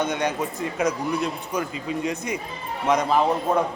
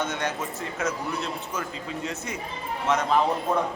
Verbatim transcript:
bank వచ్చి ఇక్కడ గుళ్ళు చేయించుకొని టిఫిన్ చేసి మరి మా వాళ్ళు కూడా